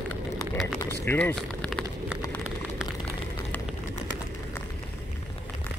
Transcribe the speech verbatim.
Back with mosquitoes.